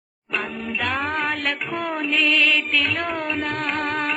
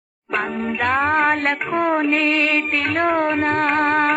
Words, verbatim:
అందాల కోనేటిలోనా